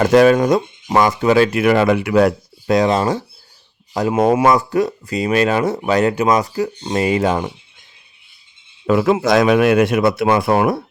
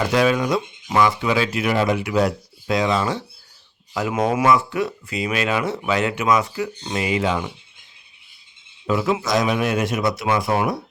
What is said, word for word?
അടുത്ത വരുന്നതും mask വെറൈറ്റിയുടെ adult batch പെയറാണ്. അതിൽ മോം മാസ്ക് ഫീമെയിലാണ്, വയലറ്റ് മാസ്ക് മെയിലാണ്. ഇവർക്കും പ്രായം വരുന്നത് ഏകദേശം ഒരു പത്ത് മാസമാണ്.